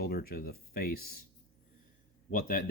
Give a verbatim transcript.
shoulder to the face, what that